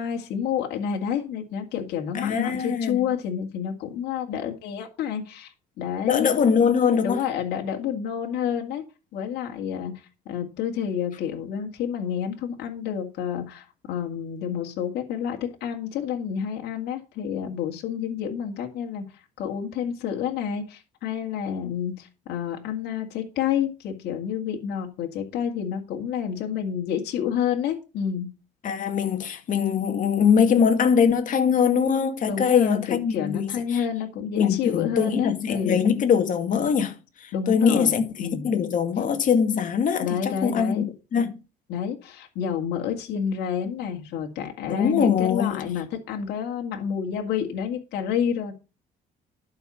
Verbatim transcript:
mai xí muội này đấy, nó kiểu kiểu nó mặn mặn chua À, chua thì thì nó cũng ờ, đỡ ngén này. đỡ đỡ Đấy, buồn nôn hơn đúng đúng không? rồi, đỡ đỡ buồn nôn hơn đấy. Với lại ờ, ờ, tôi thì ờ, kiểu khi mà nghén không ăn được ờ, ờm, được một số các cái loại thức ăn trước đây mình hay ăn đấy, thì ờ, bổ sung dinh dưỡng bằng cách như là có uống thêm sữa này, hay là ờ, ăn ờ, trái cây, kiểu kiểu như vị ngọt của trái cây thì nó cũng làm cho mình dễ chịu hơn đấy. Ừ. À, mình mình mấy cái món ăn đấy nó thanh hơn đúng không? Trái Đúng cây thì nó rồi, kiểu thanh kiểu thì nó mình sẽ, thanh hơn, nó cũng dễ mình chịu thường tôi hơn nghĩ đấy. là Ừ, sẽ ngấy những cái đồ dầu mỡ nhỉ. đúng Tôi nghĩ là rồi. sẽ Ừ. ngấy những cái đồ dầu mỡ chiên rán á, thì Đấy chắc đấy không ăn đấy. được ha. Đấy, dầu mỡ chiên rán này, rồi cả Đúng những cái rồi. loại mà thức ăn có nặng mùi gia vị nữa như cà ri rồi.